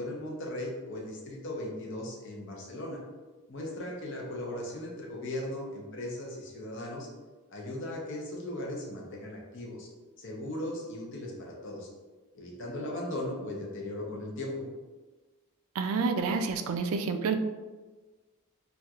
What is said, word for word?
en Monterrey o el Distrito veintidós en Barcelona, muestra que la colaboración entre gobierno, empresas y ciudadanos ayuda a que estos lugares se mantengan activos, seguros y útiles para todos, evitando el abandono o el deterioro con el tiempo. Ah, gracias. Con ese ejemplo